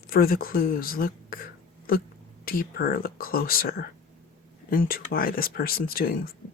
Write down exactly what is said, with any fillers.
for the clues. Look, look deeper, look closer into why this person's doing